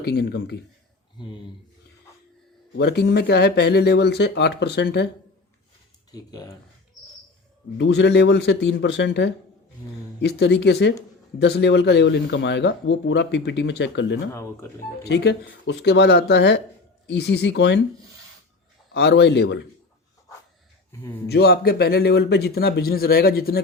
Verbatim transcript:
Working income की। Working में क्या है, पहले लेवल से आठ परसेंट है, ठीक है, दूसरे लेवल से तीन परसेंट है, इस तरीके से दस लेवल का लेवल इनकम आएगा। वो पूरा पीपीटी में चेक कर लेना। हाँ, वो कर लेंगे, ठीक है। उसके बाद आता है ईसीसी कॉइन आरवाई लेवल, जो आपके पहले लेवल पे जितना बिजनेस रहेगा, जितने